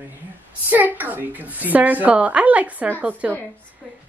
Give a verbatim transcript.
Right here. Circle. So you can see circle. I like circle too. Square, square.